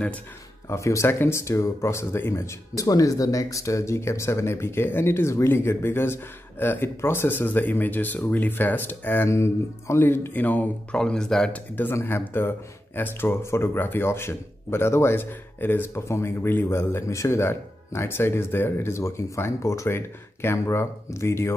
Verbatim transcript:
It's a few seconds to process the image. This one is the next uh, G CAM seven A P K, and it is really good because uh, it processes the images really fast, and only you know problem is that it doesn't have the astrophotography option, but otherwise it is performing really well. Let me show you that. Night sight is there, it is working fine. Portrait, camera, video,